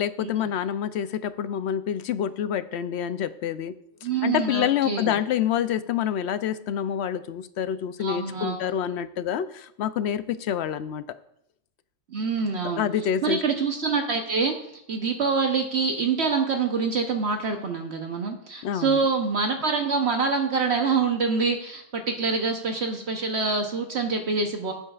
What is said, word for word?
లేకపోతే మా నానమ్మ చేసేటప్పుడు మమ్మల్ని పిలిచి బొట్లు పెట్టండి అని చెప్పేది. అంటే హుహు. పిల్లల్ని ఓకే. ఒక దాంట్లో ఇన్వాల్వ్ చేస్తే మనం ఎలా చేస్తున్నామో వాళ్ళు చూస్తారు, చూసి అవునవును. నేర్చుకుంటారు అన్నట్టుగా మాకు నేర్పించేవాళ్ళనమాట. హ్మ్. అవును. అది చేసేసి మరిక్కడ చూస్తున్నట్టయితే, ఈ దీపావళికి ఇంటి అలంకరణ గురించయితే మాట్లాడుకున్నాం గదా మనం. సో, అవును. మన పరంగా మన అలంకరణ ఎలా ఉంటుంది? పర్టిక్యులర్‌గా స్పెషల్, స్పెషల్ ఆహ్, సూట్స్ అని చెప్పేసేసి బా